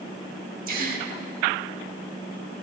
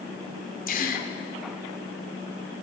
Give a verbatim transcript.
(no speech)